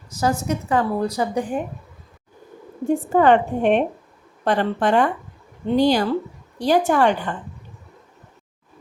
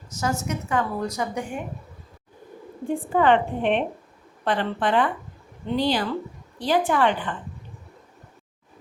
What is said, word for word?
संस्कृत का मूल शब्द है जिसका अर्थ है परंपरा, नियम या चाल ढाल।